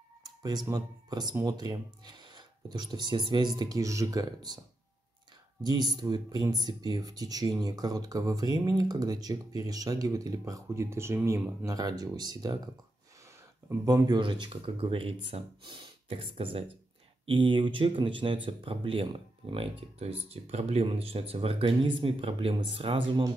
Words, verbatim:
просмотре, потому что все связи такие сжигаются. Действует, в принципе, в течение короткого времени, когда человек перешагивает или проходит даже мимо на радиусе, да, как бомбежечка, как говорится, так сказать. И у человека начинаются проблемы, понимаете? То есть проблемы начинаются в организме, проблемы с разумом,